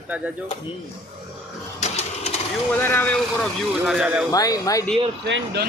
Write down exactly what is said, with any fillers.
જજો વ્યૂ વધારે આવે એવું કરો વ્યૂ વધારે આવે માય માય ડિયર ફ્રેન્ડ